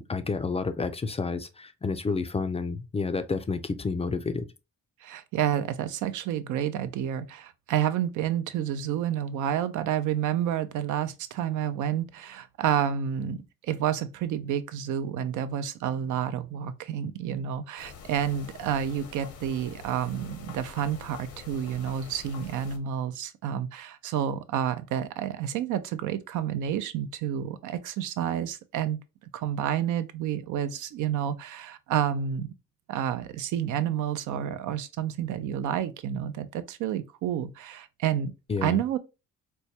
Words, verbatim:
I get a lot of exercise and it's really fun. And yeah, that definitely keeps me motivated. Yeah, tha that's actually a great idea. I haven't been to the zoo in a while, but I remember the last time I went, um, it was a pretty big zoo and there was a lot of walking, you know, and, uh, you get the, um, the fun part too, you know, seeing animals. Um, so, uh, that I I think that's a great combination to exercise and combine it wi with, you know, um uh, seeing animals or or something that you like, you know, that that's really cool. And I Yeah. know